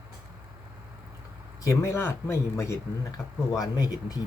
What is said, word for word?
เข็มไม่ลาดไม่มาเห็นนะครับเมื่อวานไม่เห็นที